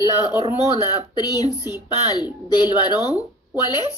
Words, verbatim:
La hormona principal del varón, ¿cuál es?